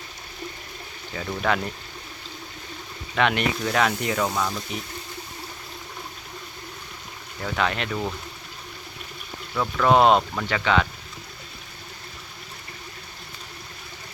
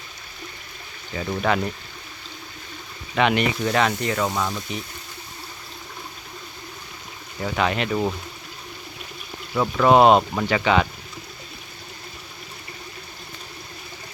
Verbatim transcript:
เดี๋ยวดูด้านนี้ด้านนี้คือด้านที่เรามาเมื่อกี้เดี๋ยวถ่ายให้ดูรอบๆบรรยากาศ